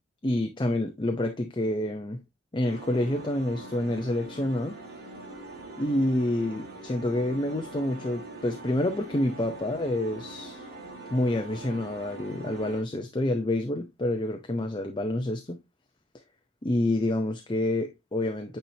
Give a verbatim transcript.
y también lo practiqué en el colegio, también estuve en el seleccionado y siento que me gustó mucho, pues primero porque mi papá es muy aficionado al, al baloncesto y al béisbol, pero yo creo que más al baloncesto y digamos que obviamente